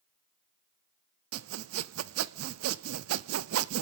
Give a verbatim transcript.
(no speech)